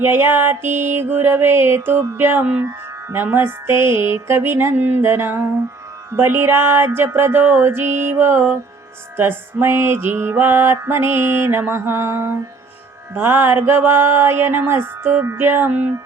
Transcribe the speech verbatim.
ययाति गुरवे तुभ्यं नमस्ते कविनंदन बलिराज्यप्रदो जीव तस्मै जीवात्मने नमः भार्गवाय नमस्तुभ्यं